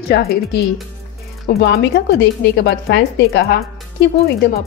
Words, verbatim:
जाहिर की। वामिका को देखने के बाद फैंस ने कहा कि वो एकदम